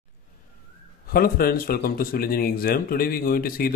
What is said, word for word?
Hello friends, welcome to Civil Engineering exam. Today we are going to see the